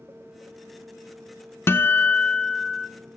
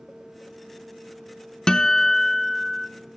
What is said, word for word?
(no speech)